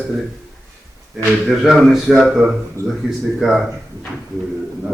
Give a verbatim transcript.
Державне свято захисника